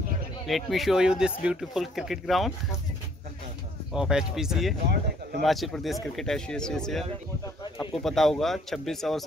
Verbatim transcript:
Let me show you this beautiful cricket ground of H P C A, Himachal Pradesh cricket association. आपको पता होगा छब्बीस over